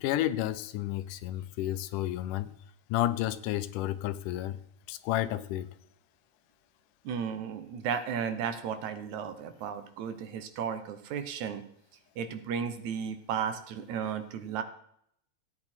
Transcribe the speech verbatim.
really does makes him feel so human, not just a historical figure. It's quite a feat. Mm, that uh, that's what I love about good historical fiction. It brings the past uh, to life